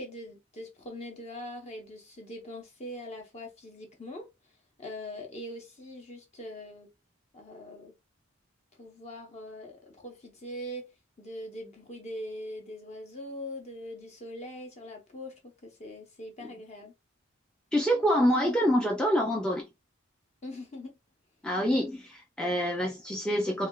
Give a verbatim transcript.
et de, de se promener dehors et de se dépenser à la fois physiquement euh, et aussi juste euh, euh, pouvoir euh, profiter de, des bruits des, des oiseaux, de, du soleil sur la peau. Je trouve que c'est, c'est hyper agréable. Tu sais quoi, moi également, j'adore la randonnée. Ah oui, euh, bah, tu sais, c'est comme